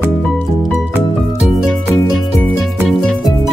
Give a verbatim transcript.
(no speech)